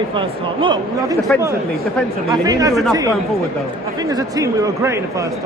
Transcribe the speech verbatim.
First half. No, I think defensively, Spurs, defensively, I think you knew enough team, going forward though. I think as a team we were great in the first half.